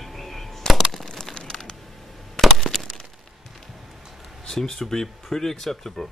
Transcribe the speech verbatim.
Seems to be pretty acceptable.